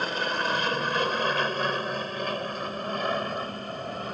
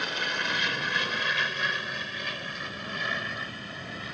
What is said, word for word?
(no speech)